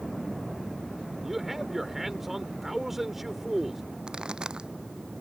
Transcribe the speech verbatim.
You have your hands on thousands, you fools.